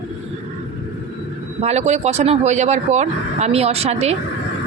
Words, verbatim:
ভালো করে কষানো হয়ে যাবার পর আমি ওর সাথে